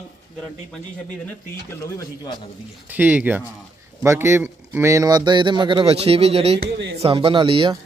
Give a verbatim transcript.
Guarantee ਪੱਚੀ ਛੱਬੀ ਦਿਨ ਤੀਹ ਕਿਲੋ ਵੀ ਵੱਛੀ ਚਵਾ ਸਕਦੀ ਹੈ। ਠੀਕ ਆ। ਬਾਕੀ ਮੇਨ ਵਾਦਾ ਇਹਦੇ ਮਗਰ ਵੱਛੀ ਵੀ ਜਿਹੜੀ ਸਾਂਭਣ ਵਾਲੀ ਆ।